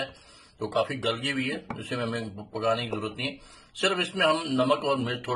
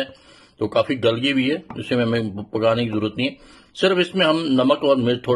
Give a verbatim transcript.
तो काफी गल गई भी है, इसमें हमें पकाने की जरूरत नहीं है। सिर्फ इसमें हम नमक और मिर्च थोड़ा